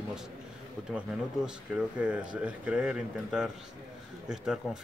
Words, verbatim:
Los últimos minutos creo que es, es creer, intentar estar confiado.